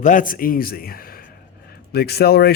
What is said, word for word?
That's easy. The acceleration